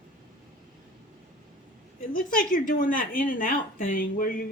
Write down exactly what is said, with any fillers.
It looks like you're doing that in and out thing where you